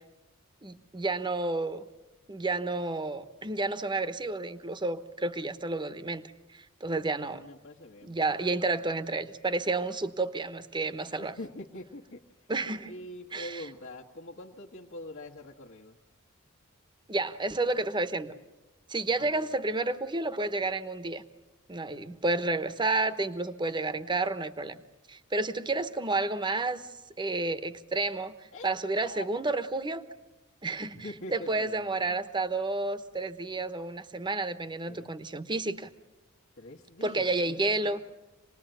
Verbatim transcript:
y ya no, ya no, ya no son agresivos, e incluso creo que ya hasta los alimentan. Entonces ya Ah, me no, parece bien. ya, ya interactúan entre ellos. Parecía un Zootopia más que más salvaje. Y pregunta, ¿cómo cuánto tiempo dura ese recorrido? Ya, eso es lo que te estaba diciendo. Si ya llegas a ese primer refugio, lo puedes llegar en un día. No, y puedes regresarte, incluso puedes llegar en carro, no hay problema. Pero si tú quieres como algo más eh, extremo, para subir al segundo refugio, te puedes demorar hasta dos, tres días o una semana, dependiendo de tu condición física. Tres Porque allá hay días. hielo.